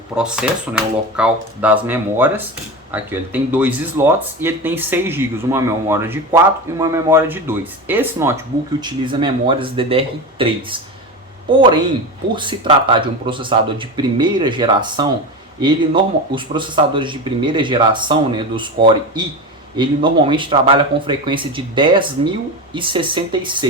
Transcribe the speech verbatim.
processo, né, o local das memórias. Aqui ó, ele tem dois slots e ele tem seis gigas, uma memória de quatro e uma memória de dois. Esse notebook utiliza memórias D D R três. Porém, por se tratar de um processador de primeira geração, ele normal, os processadores de primeira geração, né, dos Core i, ele normalmente trabalha com frequência de dez mil e sessenta e seis.